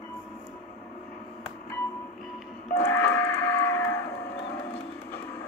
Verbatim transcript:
(no speech)